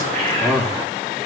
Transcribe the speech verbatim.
Ah.